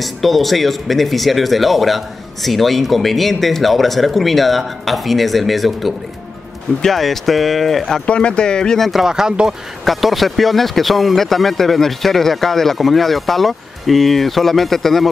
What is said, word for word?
todos ellos beneficiarios de la obra. Si no hay inconvenientes, la obra será culminada a fines del mes de octubre. Ya, este, actualmente vienen trabajando catorce peones que son netamente beneficiarios de acá de la comunidad de Otalo, y solamente tenemos